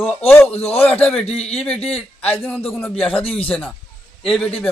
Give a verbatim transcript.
তো ও ও একটা বেটি এই বেটি আজ পর্যন্ত কোনো বিয়া শাদী হয়েছে না এই বেটি